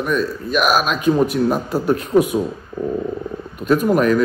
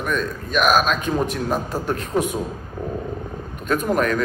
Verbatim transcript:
嫌な気持ちになった時こそとてつもないエネルギー